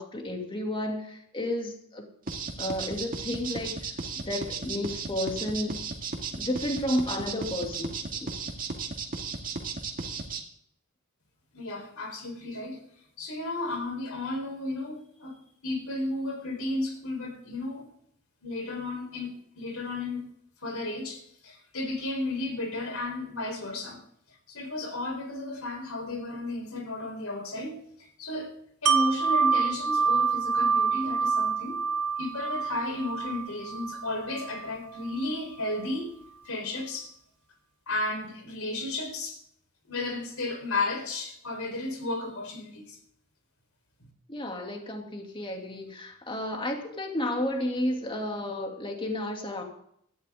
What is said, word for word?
to everyone is a, uh, is a thing like that makes person different from another person. Yeah, absolutely right. So, you know, uh, we all know, you know, uh, people who were pretty in school, but, you know, later on in later on in further age, they became really bitter and vice versa. So it was all because of the fact how they were on the inside, not on the outside. So emotional intelligence over physical beauty, that is something. People with high emotional intelligence always attract really healthy friendships and relationships, whether it's their marriage or whether it's work opportunities. Yeah, like completely agree. Uh, I think like nowadays, uh, like in our surroundings,